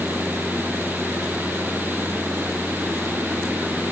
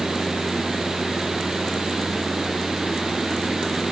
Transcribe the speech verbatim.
(no speech)